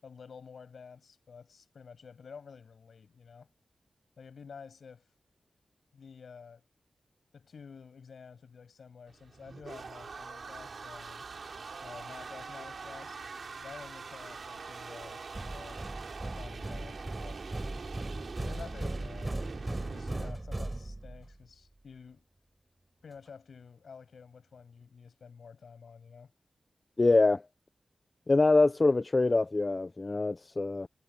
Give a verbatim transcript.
a little more advanced, but that's pretty much it. But they don't really relate, you know? Like, it'd be nice if the uh, the two exams would be, like, similar, since I do have a uh, mathematics class. That one was uh, sometimes stinks, because you pretty much have to allocate on which one you need to spend more time on, you know? Yeah. And that, that's sort of a trade-off you have, you know? It's uh,